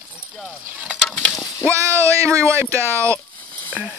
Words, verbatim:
Wow, Avery wiped out.